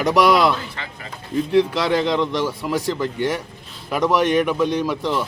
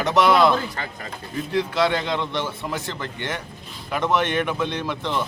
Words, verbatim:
ಕಡಬ ವಿದ್ಯುತ್ ಕಾರ್ಯಾಗಾರದ ಸಮಸ್ಯೆ ಬಗ್ಗೆ ಕಡಬ ಎ ಡಬಲ್ ಇ ಮತ್ತು